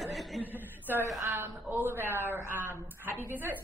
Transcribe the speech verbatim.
So um, all of our um, happy visits